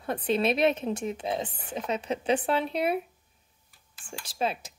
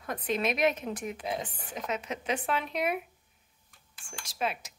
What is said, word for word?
Let's see, maybe I can do this. If I put this on here, switch back to